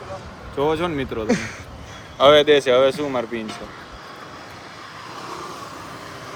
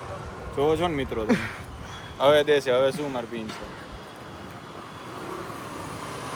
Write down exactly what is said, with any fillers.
જોવો છો ને મિત્રો તમે. હવે દેશે હવે શું માર પીન છે.